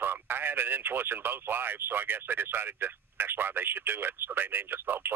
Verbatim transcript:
Um, I had an influence in both lives, so I guess they decided to, that's why they should do it. So they named us Lone Plains.